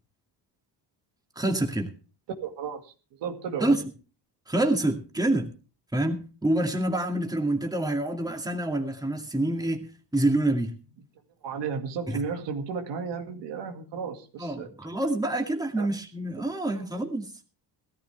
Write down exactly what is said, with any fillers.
خلصت كده. طلعوا خلاص بالظبط طلعوا. خلصت خلصت كده فاهم. وبرشلونه بقى عملت ريمونتادا وهيقعدوا بقى سنه ولا خمس سنين ايه يذلونا بيها. بيتكلموا عليها بالظبط وياخدوا البطوله كمان يعني خلاص بس اه خلاص بقى كده احنا مش اه خلاص